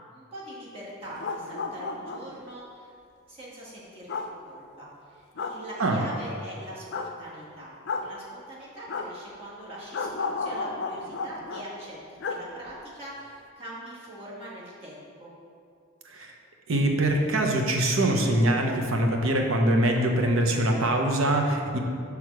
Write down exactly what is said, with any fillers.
un po' di libertà per salutare il giorno senza sentirti in colpa. La chiave è la spontaneità. La spontaneità cresce quando lasci spazio alla curiosità e accetti che la pratica cambi forma nel tempo. E per caso ci sono segnali che fanno capire quando è meglio prendersi una pausa